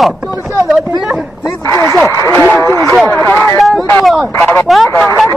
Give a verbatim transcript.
就是现场，停止停止电线，停止电线，停住啊！我要看到。